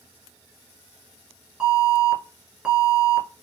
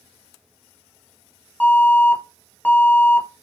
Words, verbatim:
(no speech)